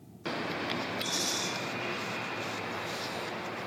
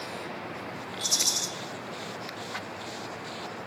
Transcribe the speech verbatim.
(no speech)